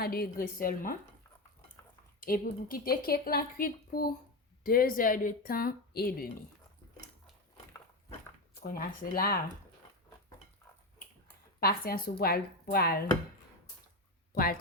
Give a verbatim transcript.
degrés seulement. Et puis pour quitter cake la cuite pour deux heures de temps et demi. Qu'on a cela. Patience pour pour pour